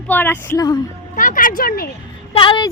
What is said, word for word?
পর আসলাম তাও কার জন্য? তাও